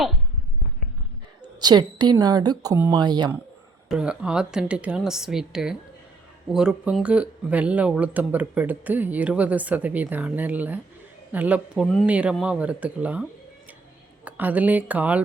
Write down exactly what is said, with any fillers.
செட்டிநாடு கும்மாயம் ஒரு ஆத்தென்டிக்கான ஸ்வீட்டு. ஒரு பங்கு வெள்ளை உளுத்தம்பருப்பு எடுத்து இருபது சதவீத அனலில் நல்லா பொன்னிறமாக வறுத்துக்கலாம். அதிலே கால்